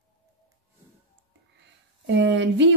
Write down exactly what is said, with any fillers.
الفي